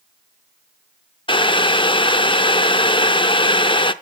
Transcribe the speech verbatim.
(no speech)